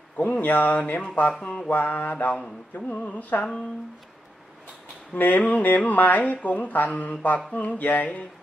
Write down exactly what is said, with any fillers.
cũng nhờ niệm Phật hòa đồng chúng sanh. Niệm niệm mãi cũng thành Phật vậy,